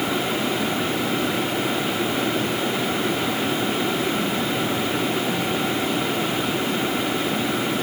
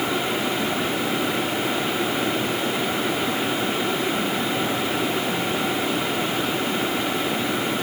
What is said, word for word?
(no speech)